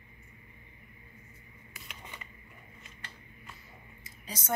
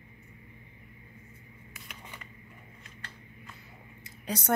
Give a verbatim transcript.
It's like